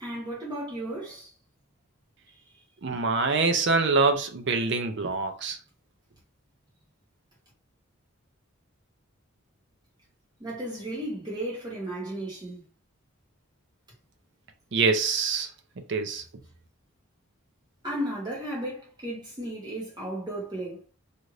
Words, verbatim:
And what about yours? My son loves building blocks. That is really great for imagination. Yes, it is. Another habit kids need is outdoor play.